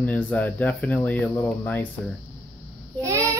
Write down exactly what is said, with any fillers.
is uh, definitely a little nicer. Yeah.